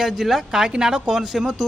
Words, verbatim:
జిల్లా కాకినాడ కోనసీమ